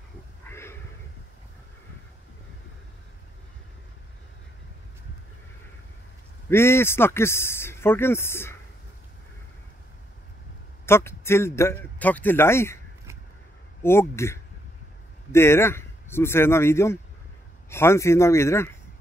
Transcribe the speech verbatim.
Vi snakkes, folkens. Takk til, de, takk til deg og dere som ser denne videoen. Ha en fin dag videre.